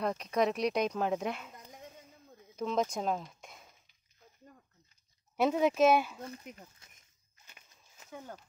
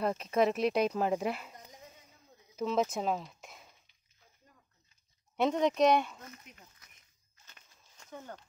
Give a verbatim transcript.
ಹಾಕಿ ಕರ್ಕಲಿ type ಮಾಡಿದ್ರೆ ತುಂಬ ಚೆನ್ನಾಗುತ್ತೆ. ಎಂಥದಕ್ಕೆ